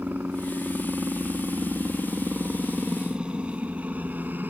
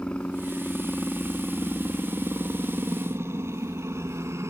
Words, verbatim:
(no speech)